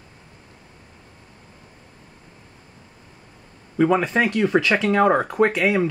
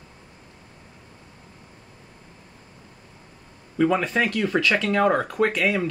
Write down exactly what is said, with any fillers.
We want to thank you for checking out our quick A M D